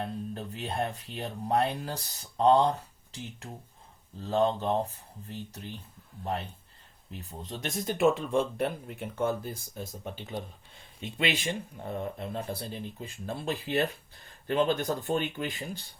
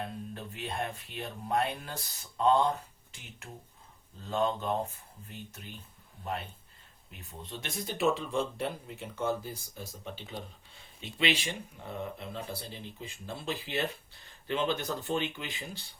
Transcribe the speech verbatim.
and we have here minus R T two log of V three by V four. So this is the total work done. We can call this as a particular equation. Uh, I have not assigned any equation number here. Remember, these are the four equations.